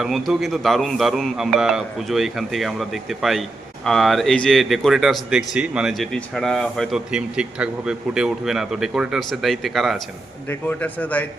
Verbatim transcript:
তার মধ্যেও কিন্তু দারুণ দারুণ আমরা পুজো এখান থেকে আমরা দেখতে পাই। আর এই যে ডেকোরেটার্স দেখছি, মানে যেটি ছাড়া হয়তো থিম ঠিকঠাকভাবে ফুটে উঠবে না, তো ডেকোরেটার্সের দায়িত্বে কারা আছেন? ডেকোরেটার্সের দায়িত্ব